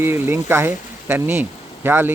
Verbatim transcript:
link आहे, त्यांनी ह्या लिंक